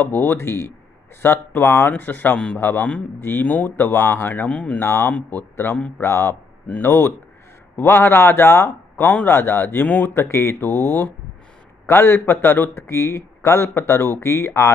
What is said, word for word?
बोधि सत्वांश संभवम जीमूत वाहनम नाम पुत्रम प्राप्नोत। वह राजा, कौन राजा? जीमूत केतु कल्पतरुत की कल्पतरु की